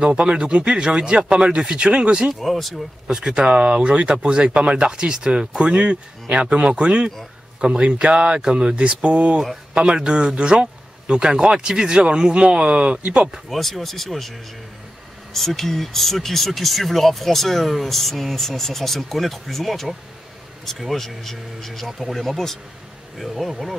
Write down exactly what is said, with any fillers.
dans pas mal de compiles, j'ai envie de dire, pas mal de featuring aussi. Ouais, aussi, ouais. Parce que t'as, aujourd'hui, tu as posé avec pas mal d'artistes connus ouais. et un peu moins connus, ouais. comme Rimka, comme Despo, ouais. pas mal de, de gens. Donc un grand activiste déjà dans le mouvement euh, hip-hop. Ouais, si, ouais, si, si, ouais. J'ai, j'ai... Ceux, qui, ceux, qui, ceux qui suivent le rap français euh, sont, sont, sont censés me connaître plus ou moins, tu vois. Parce que ouais, j'ai un peu roulé ma bosse. Et euh, ouais, voilà.